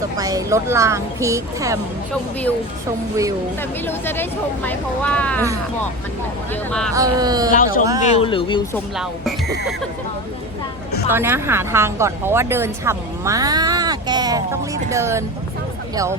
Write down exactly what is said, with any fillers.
จะไปรถรางพีคแคมชมวิวชมวิวแต่ไม่รู้จะได้ชมไหมเพราะว่าหมอกมันเยอะมากเราชมวิวหรือวิวชมเราตอนนี้หาทางก่อนเพราะว่าเดินฉ่ำมากแกต้องรีบเดินเดี๋ยว